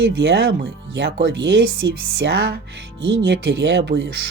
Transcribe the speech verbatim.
Wiemy, jako wiesi wsia i nie требуешь